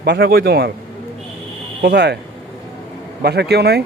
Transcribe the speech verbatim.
বাসা কই তোমার? কোথায়? বাসা কেউ নাই?